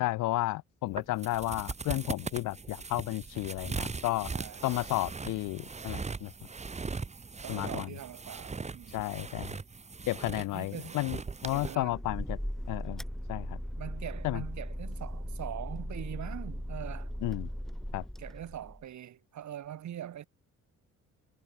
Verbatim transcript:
ใช่เพราะว่าผมก็จำได้ว่าเพื่อนผมที่แบบอยากเข้าบัญชีอะไรเงี้ยก็ก็มาสอบที่อะไรแบบสมาร์ทวันใช่ใช่เก็บคะแนนไว้มันเพราะว่าตอนม.ปลายมันจะเออเออใช่ครับมันเก็บมันเก็บได้สองสองปีมั้งเอออืมครับเก็บได้สองปีเผอิญว่าพี่อะไป